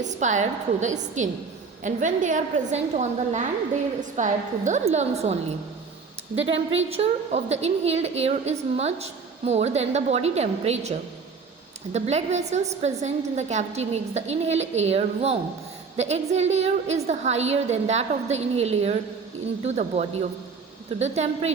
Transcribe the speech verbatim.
respire through the skin, and when they are present on the land, they respire through the lungs only. The temperature of the inhaled air is much more than the body temperature. The blood vessels present in the cavity makes the inhaled air warm. The exhaled air is the higher than that of the inhaled air into the body of to the temperature.